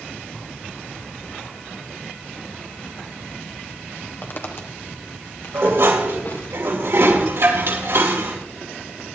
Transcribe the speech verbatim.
(no speech)